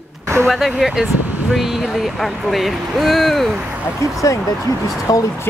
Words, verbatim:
The weather here is really ugly. Ooh. I keep saying that you just totally